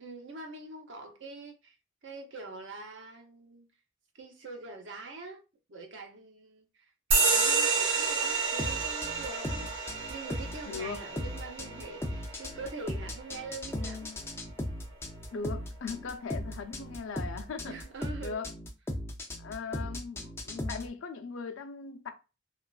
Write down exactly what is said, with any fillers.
Ừ, nhưng mà mình không có cái cái kiểu là cái sự dẻo dai á, với cả ừ, mình không thích đâu á, thì mình không đi được. Mình muốn đi theo nhạc lắm nhưng mà mình thấy cái cơ thể là không nghe lời mình lắm. Được, cơ thể Thấn không nghe lời à? Ừ. Được. Ờ, tại vì có những người ta tập